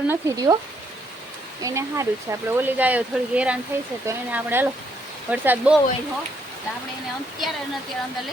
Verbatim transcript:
નથી રહ્યો એને સારું છે. આપણે ઓલી ગાયો થોડી હેરાન થઈ છે તો એને આપણે હાલો વરસાદ બહુ હોય હો તો આપણે એને અત્યારે ને અત્યારે અંદર લઈ